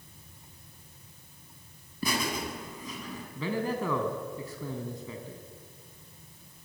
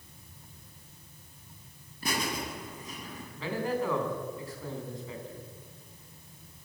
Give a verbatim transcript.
Benedetto! exclaimed the inspector.